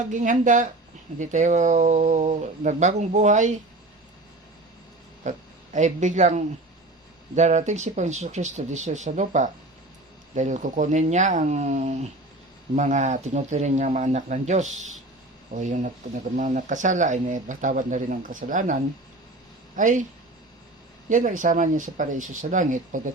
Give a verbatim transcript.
Maging handa, hindi tayo nagbagong buhay, ay biglang darating si Panginoon Kristo dito sa lupa dahil kukunin niya ang mga tinuturing niyang mga anak ng Diyos o yung mga nagkasala ay nabatawad na rin ang kasalanan, ay yan ang isama niya sa paraiso sa langit.